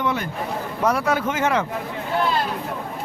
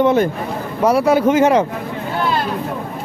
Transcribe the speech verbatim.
বলে বাজার তাহলে খুবই খারাপ।